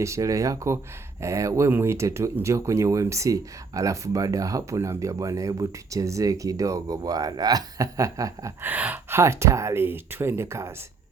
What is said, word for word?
sherehe yako, eh, we muite tu, njoo kwenye U M C, alafu baada ya hapo naambia bwana, hebu tuchezee kidogo bwana. Hatari, twende kazi.